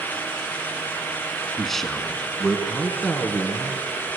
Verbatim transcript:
He shouted, "We're quite thou, William."